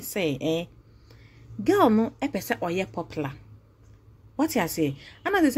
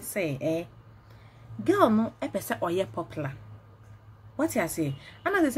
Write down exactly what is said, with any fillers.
say eh girl no e pese oye popular. What you say? Another